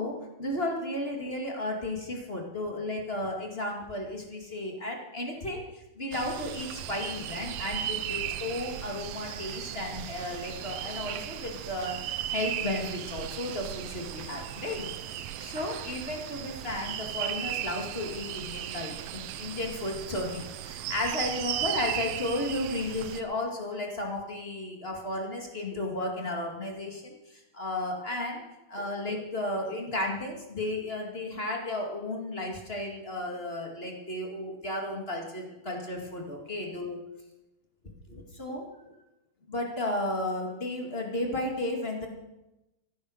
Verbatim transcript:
So these are really, really uh, tasty food. Though, like uh, example, is we say, and anything we love to eat spicy, right? And with its own aroma, taste, and uh, like uh, and also with the health benefits also the foods that we have, right? So even to be frank, the foreigners love to eat Indian culture, Indian food. Sorry. As I remember, as I told you previously, also like some of the uh, foreigners came to work in our organization, uh, and uh, like uh, in canteens, they uh, they had their own lifestyle, uh, like they their own culture cultural food. Okay, though, so but uh, day uh, day by day when the